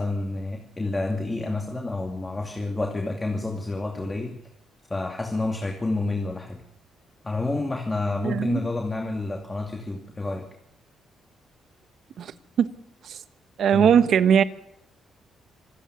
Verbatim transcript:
إلا دقيقة مثلًا أو ما أعرفش الوقت بيبقى كام بالضبط، بس بيبقى وقت قليل، فحاسس إن هو مش هيكون ممل ولا حاجة. على العموم إحنا ممكن إمم. نجرّب نعمل قناة يوتيوب، إيه رأيك؟ آآ إمم. ممكن يعني